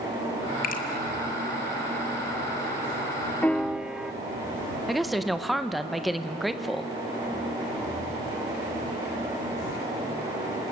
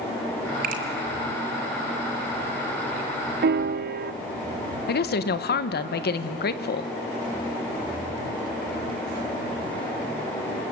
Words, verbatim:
I guess there's no harm done by getting him grateful.